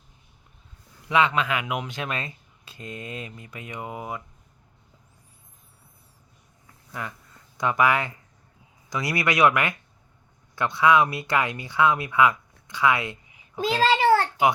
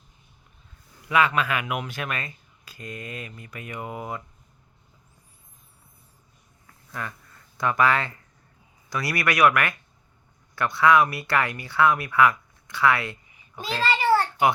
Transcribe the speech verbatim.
ลากมาหานมใช่ไหมโอเคมีประโยชน์อ่ะต่อไปตรงนี้มีประโยชน์ไหมกับข้าวมีไก่มีข้าวมีผักไข่มีประโยชน์